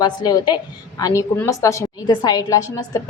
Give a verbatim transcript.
वाचले होते आणि इकडून मस्त अशी इथं साईडला अशी मस्त